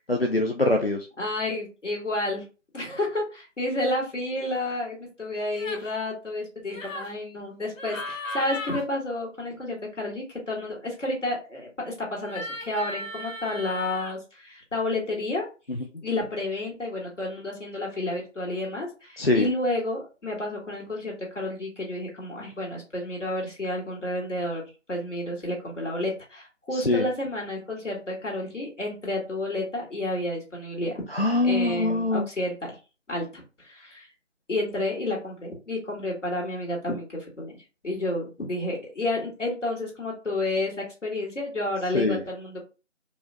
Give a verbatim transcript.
Las vendieron súper rápidos. Ay, igual. Hice la fila y me estuve ahí un rato y después dije como, ay no, después, ¿sabes qué me pasó con el concierto de Karol G? Que todo el mundo, es que ahorita eh, pa- está pasando eso, que abren como tal las, la boletería Ujú. y la preventa y bueno, todo el mundo haciendo la fila virtual y demás. Y Sí, luego me pasó con el concierto de Karol G que yo dije como, ay bueno, después miro a ver si algún revendedor, pues miro si le compro la boleta. Justo la sí. semana del concierto de Karol G, entré a tu boleta y había disponibilidad en ¡Ah! Occidental, alta. Y entré y la compré. Y compré para mi amiga también que fui con ella. Y yo dije, y a- entonces como tuve esa experiencia, yo ahora le digo a Sí. todo el mundo,